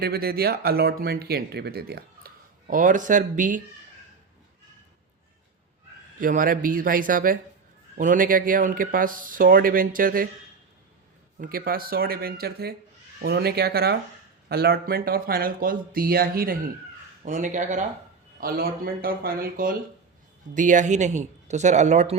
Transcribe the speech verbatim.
Entry पे दे दिया, allotment की एंट्री पे दे दिया। और सर बी, जो हमारे बी भाई साहब है, उन्होंने क्या किया, उनके पास सौ डिबेंचर थे, उनके पास सौ डिबेंचर थे, उन्होंने क्या करा, अलॉटमेंट और फाइनल कॉल दिया ही नहीं। उन्होंने क्या करा, अलॉटमेंट और फाइनल कॉल दिया ही नहीं। तो सर अलॉटमेंट